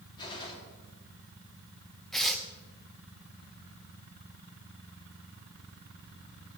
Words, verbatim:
(no speech)